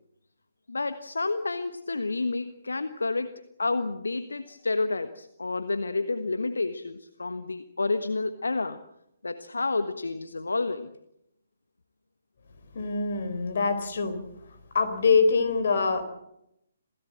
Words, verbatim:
But sometimes the remake can correct outdated stereotypes or the narrative limitations from the original era. That's how the change is evolving. Hmm, that's true. Updating uh,